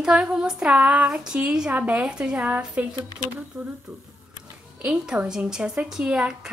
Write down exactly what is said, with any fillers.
Então eu vou mostrar aqui já aberto, já feito tudo, tudo, tudo. Então, gente, essa aqui é a